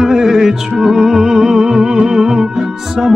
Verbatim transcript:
вечу.